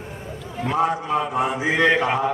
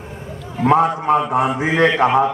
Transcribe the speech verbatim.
महात्मा गांधी ने कहा